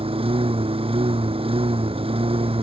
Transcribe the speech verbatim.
(no speech)